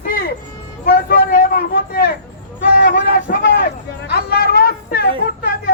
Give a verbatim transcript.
ফজরে মাহমুদে দয়া করে সবাই আল্লাহর ওয়াস্তে